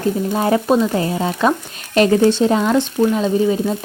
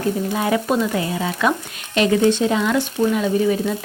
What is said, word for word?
ഇതിനുള്ള അരപ്പൊന്ന് തയ്യാറാക്കാം. ഏകദേശം ഒരു ആറ് സ്പൂൺ അളവിൽ വരുന്ന